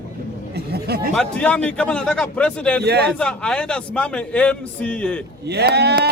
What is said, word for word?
Matiang'i kama nataka president kwanza aenda simame M C A. Yeah.